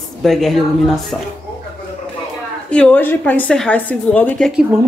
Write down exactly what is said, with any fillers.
Berger de iluminação. E hoje, para encerrar esse vlog, o que é que vamos